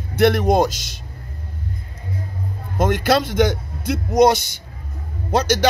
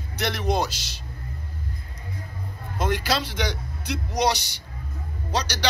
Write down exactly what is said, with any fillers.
daily wash. When it comes to the deep wash, what it does